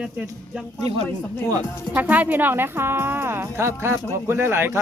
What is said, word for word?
ยังมีหอนพวกทักทายพี่น้องนะคะครับครับขอบคุณหลายๆครับ